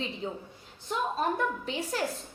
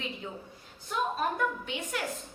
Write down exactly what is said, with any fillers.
video. So on the basis